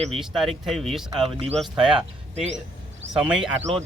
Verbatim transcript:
વીસ તારીખ થઈ વીસ દિવસ થયા તે સમય આટલો